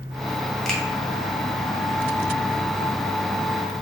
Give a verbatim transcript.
(no speech)